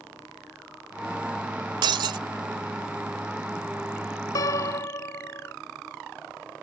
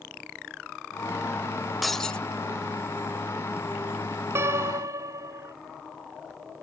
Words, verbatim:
(no speech)